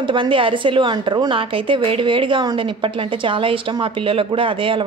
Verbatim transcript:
కొంతమంది అరిసెలు అంటారు. నాకైతే వేడి వేడిగా ఉండే నిప్పట్లు అంటే చాలా ఇష్టం. మా పిల్లలకు కూడా అదే అలవాటు.